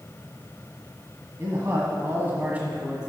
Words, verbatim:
In the hut, while I was marching towards